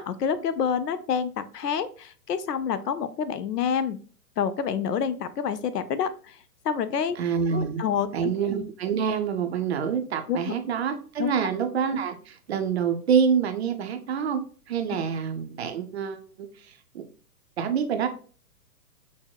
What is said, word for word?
Ở cái lớp kế bên á, đang tập hát, cái xong là có một cái bạn nam và một cái bạn nữ đang tập cái bài xe đạp đó đó. Xong rồi cái À, ồ, bạn, ơ, bạn nam và một bạn nữ tập Đúng bài rồi, hát đó, tức đúng là rồi. lúc đó là lần đầu tiên bạn nghe bài hát đó hông? Hay là bạn, ờ, ừm, đã biết bài đó?